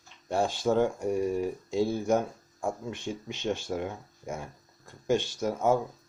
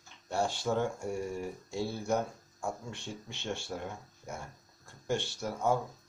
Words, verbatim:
Yaşları e, elliden altmış yetmiş yaşları, yani kırk beşten al